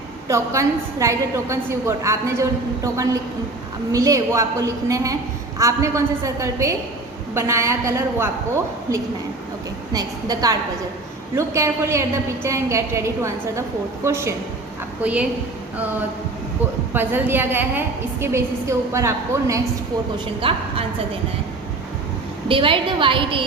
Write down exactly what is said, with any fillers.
Tokens, right the tokens you got, आपने जो token मिले वो आपको लिखने हैं। आपने कौन से सर्कल पे बनाया कलर वो आपको लिखना है। Okay, next the card puzzle, look carefully at the picture and get ready to answer the fourth question. आपको ये पजल दिया गया है, इसके बेसिस के ऊपर आपको नेक्स्ट फोर क्वेश्चन का आंसर देना है। Divide the white